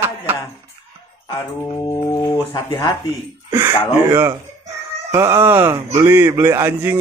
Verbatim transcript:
aja harus hati-hati kalau iya. Ha-ha, beli beli anjing